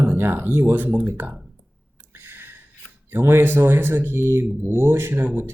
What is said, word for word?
하느냐? 이 what은 뭡니까? 영어에서 해석이 무엇이라고